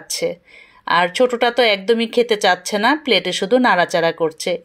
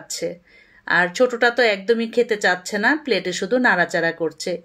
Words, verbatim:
আছে, আর ছোটটা তো একদমই খেতে চাচ্ছে না, প্লেটে শুধু নাড়াচাড়া করছে।